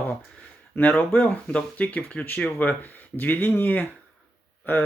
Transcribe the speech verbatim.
не робив, тільки включив дві лінії